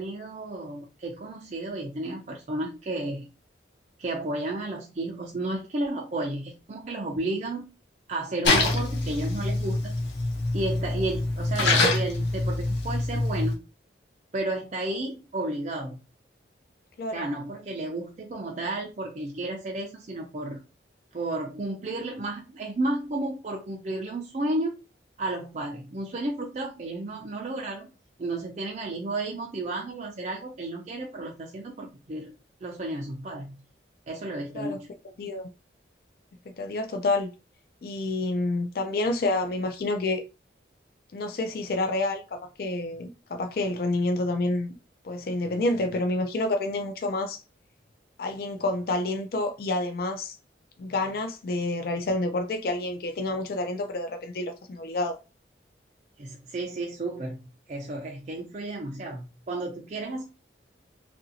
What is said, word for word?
tenido he conocido y he tenido personas que que apoyan a los hijos. No es que los apoyen, es como que los obligan a hacer un deporte que a ellos no les gusta. Y está, y el, o sea, el, el deportista puede ser bueno, pero está ahí obligado. O sea, Claro. no porque le guste como tal, porque él quiere hacer eso, sino por, por cumplirle, más, es más como por cumplirle un sueño a los padres. Un sueño frustrado que ellos no, no lograron. Entonces tienen al hijo ahí motivándolo a hacer algo que él no quiere, pero lo está haciendo por cumplir los sueños de sus padres. Eso lo he visto Claro, mucho. expectativa. Expectativas total. Y mm, también, o sea, me imagino que, no sé si será real, capaz que, capaz que el rendimiento también puede ser independiente, pero me imagino que rinde mucho más alguien con talento y además ganas de realizar un deporte que alguien que tenga mucho talento pero de repente lo está haciendo obligado. Es- sí, sí, súper. Eso es que influye demasiado. Cuando tú quieres